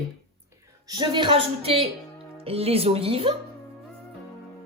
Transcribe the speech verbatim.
Je vais rajouter les olives.